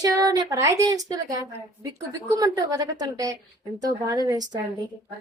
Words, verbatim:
పరాయి దేశస్తులుగా బిక్కు బిక్కుమంటూ బతుకుతుంటే ఎంతో బాధ వేస్తుంది.